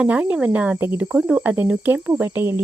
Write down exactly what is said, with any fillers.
ನಾಣ್ಯವನ್ನ ತೆಗೆದುಕೊಂಡು ಅದನ್ನು ಕೆಂಪು ಬಟ್ಟೆಯಲ್ಲಿ